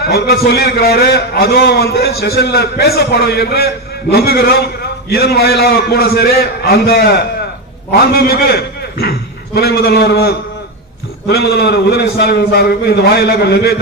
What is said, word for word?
அவர்கள் சொல்லி இருக்கிறாரு. அதுவும் வந்து செஷன்ல பேசப்படும் என்று நம்புகிறோம். இதன் வாயிலாக கூட சரி அந்த மாண்புமிகு துணை முதல்வர் துணை முதல்வர் உதயநிதி ஸ்டாலின் சாருக்கு இந்த வாயிலாக நிறைவேற்ற